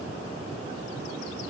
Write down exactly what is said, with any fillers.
(no speech)